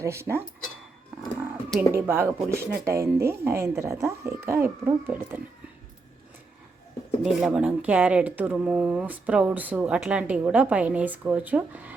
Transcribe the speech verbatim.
పట్టేసిన పిండి బాగా పులిసినట్టు అయింది. అయిన తర్వాత ఇక ఇప్పుడు పెడతాను. దీనిలో మనం క్యారెట్ తురుము, స్ప్రౌట్స్ అట్లాంటివి కూడా పైన వేసుకోవచ్చు.